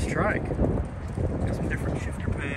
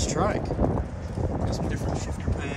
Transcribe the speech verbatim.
Trike. Got some different shifter pads.